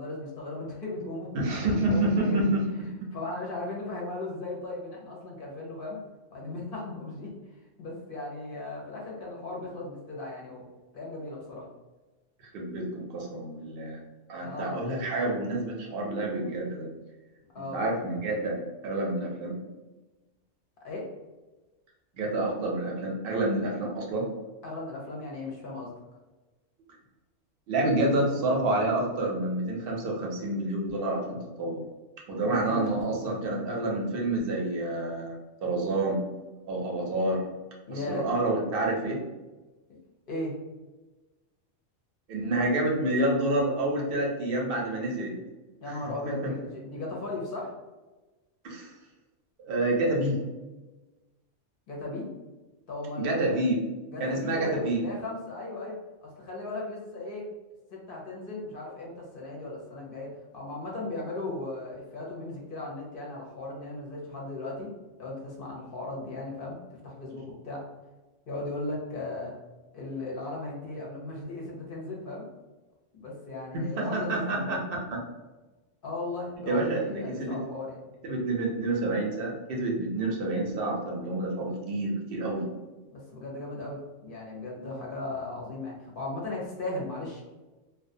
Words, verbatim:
الفيروس بيستغربوا انتوا ليه بتقوموا فاحنا مش عارفين نفهمها له ازاي، طيب ان احنا اصلا كارفين له فاهم، وبعدين بنلعب ببجي. بس يعني آه، في الاخر كان الحوار بيخلص باستدعاء يعني، وكان جميله بصراحه. يخرب بيتكم قسما بالله. انت هقول اه لك حاجه بمناسبه حوار لعب الجاتا ده. انت اه. عارف ان جاتا اغلى من الافلام؟ ايه؟ جاتا اخطر من الافلام، اغلى من الافلام اصلا. اغلى من الافلام يعني ايه؟ مش فاهم قصدك. لعبة جاتا صرفوا عليها اكتر من مئتين وخمسة وخمسين مليون دولار عشان تتطور، وده معناه ان اصلا كانت اغلى من فيلم زي آه، طرزان او افاتار. بس ياه. الاغرب انت عارف ايه؟ ايه؟ انها جابت مليار دولار اول ثلاث ايام بعد ما نزلت. يا نهار ابيض، دي دي جاتا فايف صح؟ آه، جاتا في. جاتا بي. طب امال جاتا آه، في كان جاتا اسمها في جاتا ايوه في. اللي هي خمسة، ايوه ايوه. اصل خلي بالك لسه ايه، الستة هتنزل مش عارف امتى، السنة دي ولا السنة الجاية. هم عامة بيعملوا آه، افيهات وميمز كتير على النت يعني على حوار ان هي ما نزلتش لحد دلوقتي. لو انت تسمع عن الحوارات دي يعني فاهم، تفتح فيسبوك وبتاع، يقعد يقول لك آه، ال- العالم هينتهي قبل ما جي تي اي ستة تنزل فاهم. بس يعني الحوار لذيذ عامة. اه والله يا بيقعدوا باشا ده يقلشوا على كسبت، الحوار يعني. كسبت اتنين وسبعين ساعة، كسبت ب اتنين وسبعين ساعة اكتر من اللي هم دفعوه بكتير، بكتير قوي. بس بجد جامد قوي يعني، بجد حاجة عظيمة يعني، وعامة هي تستاهل معلش.